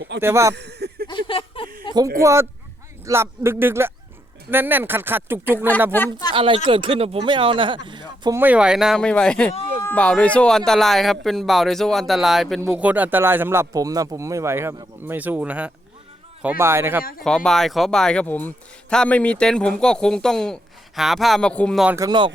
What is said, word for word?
แต่ว่าผมกลัวหลับดึกๆแล้วแน่นๆขัดๆจุกๆเลยนะผมอะไรเกิดขึ้นผมไม่เอานะผมไม่ไหวนะไม่ไหวบ่าวโดยโซ่อันตรายครับเป็นบ่าวโดยโซ่อันตรายเป็นบุคคลอันตรายสำหรับผมนะผมไม่ไหวครับไม่สู้นะฮะขอบายนะครับขอบายขอบายครับผมถ้าไม่มีเต็นท์ผมก็คงต้องหาผ้ามาคลุมนอนข้างนอก